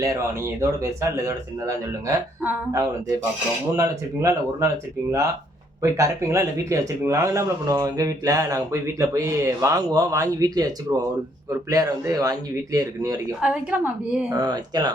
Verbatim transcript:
விளையாடுவாங்க. நீங்க இதோட பெருசா இல்ல இதோட சின்னதான்னு சொல்லுங்க, நாங்க வந்து பாக்குறோம். மூணு நாள் வச்சிருப்பீங்களா இல்ல ஒரு நாள் வச்சிருப்பீங்களா, போய் கரைப்பீங்களா இல்ல வீட்லயே வச்சிருப்பீங்களா? என்ன பண்ணுவோம், எங்க வீட்டுல நாங்க போய் வீட்டுல போய் வாங்குவோம், வாங்கி வீட்லயே வச்சுக்கிடுவோம். ஒரு ஒரு பிள்ளையார வந்து வாங்கி வீட்லயே இருக்கு நீ வரைக்கும் வைக்கலாம். அப்படியே வைக்கலாம்.